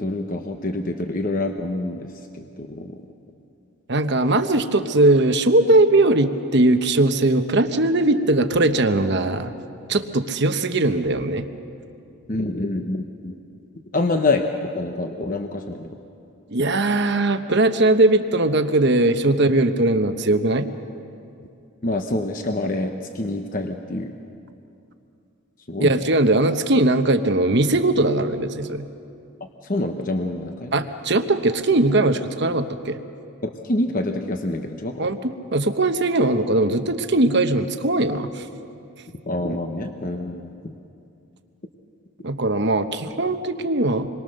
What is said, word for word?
とるか、ホテルでとる、いろいろあると思うんですけど。なんか、まず一つ、招待日和っていう希少性をプラチナデビットが取れちゃうのが、ちょっと強すぎるんだよね。うんうんうん。あんまない、他のカード、何もかしらないけど。いやー、プラチナデビットの額で招待日和取れるのは強くない？まあそうね、しかもあれ、月に使えるっていう。すごいや、いね。違うんだよ。あの月に何回行っても店ごとだからね、別にそれ。あ、そうなのか、じゃあもうなんか、あ、違ったっけ？月ににかいまでしか使えなかったっけ？月にって書いてあった気がするんだけど、違うかな。本当？あそこに制限はあるのか。でも絶対月にかい以上に使わんよな。ああ、まあね。うん。だからまあ、基本的には、